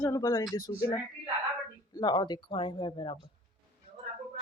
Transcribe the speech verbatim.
ਸਾਨੂੰ ਪਤਾ ਨਹੀਂ ਦਿਸੂਗੀ ਨਾ ਲਾ ਦੇਖੋ ਆਏ ਹੋਇਆ ਬਰਾਬਰ